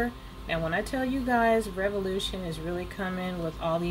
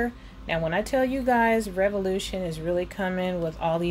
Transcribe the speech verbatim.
Now when I tell you guys, Revolution is really coming with all these